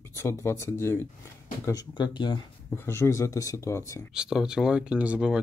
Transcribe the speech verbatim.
пятьсот двадцать девять. Покажу, как я выхожу из этой ситуации. Ставьте лайки, не забывайте.